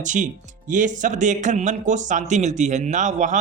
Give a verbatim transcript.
छी। ये सब देखकर मन को शांति मिलती है, ना वहाँ